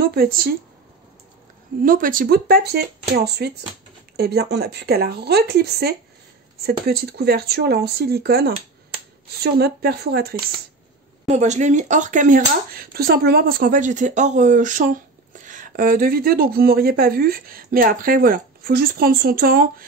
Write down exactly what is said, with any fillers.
nos petits, nos petits bouts de papier. Et ensuite, eh bien, on n'a plus qu'à la reclipser, cette petite couverture là en silicone, sur notre perforatrice. Bon bah je l'ai mis hors caméra, tout simplement parce qu'en fait j'étais hors euh, champ euh, de vidéo, donc vous m'auriez pas vu. Mais après voilà, faut juste prendre son temps.